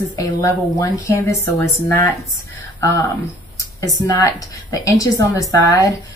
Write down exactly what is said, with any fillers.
is a level one canvas, so it's not um, it's not, the inches on the side